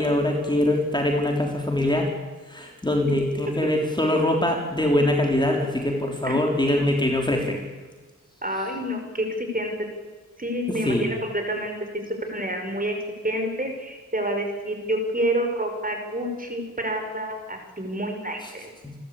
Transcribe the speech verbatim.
y ahora quiero estar en una casa familiar donde tengo que ver solo ropa de buena calidad, así que por favor díganme qué me ofrecen. Ay, no, qué exigente. Sí, me sí. imagino completamente, sí, su personalidad muy exigente, te va a decir, yo quiero ropa Gucci, Prada, así muy nice.